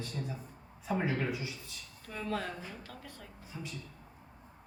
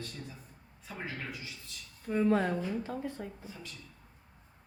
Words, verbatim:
신상 삼월 육 일로 출시되지. 얼마야 오늘? 딴 게 써있고. 삼십.